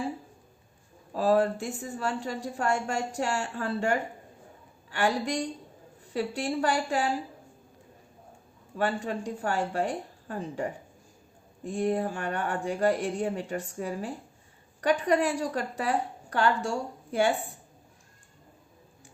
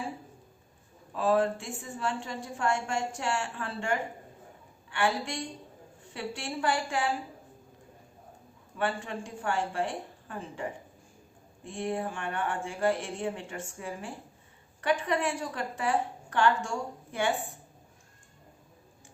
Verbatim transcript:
और this is one twenty five by ten hundred, L B fifteen by ten, one twenty five by hundred. ये हमारा आ जाएगा area metre square में। Cut करें, जो कटता है काट दो, यस।